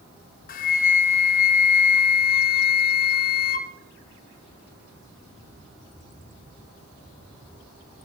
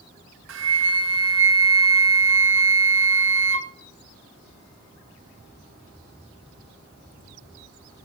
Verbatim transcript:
(no speech)